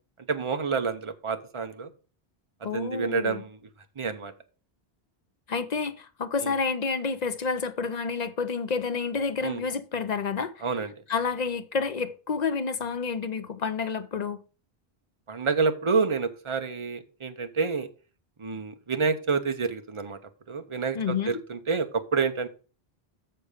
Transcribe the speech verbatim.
అంటే 'మోహన్ లాల్' అందులో పాత సాంగ్‌లో అతనిది ఓహ్! వినడం ఇవన్నీ అన్నమాట. అయితే హ్మ్. ఒక్కోసారి ఏంటి అంటే ఈ ఫెస్టివల్స్ అప్పుడు గాని, లేకపోతే ఇంకేదైనా ఇంటి దగ్గర హ్మ్. మ్యూజిక్ పెడతారు గదా! అవునండి. అలాగా ఎక్కడ ఎక్కువగా విన్న సాంగ్ ఏంటి మీకు పండగలప్పుడు? పండగలప్పుడు నేనొకసారి ఏంటంటే హ్మ్. వినాయక చవితి జరుగుతుందన్నమాట అప్పుడు. వినాయక చవితి హుహు. జరుగుతుంటే ఒకప్పుడేంటంటే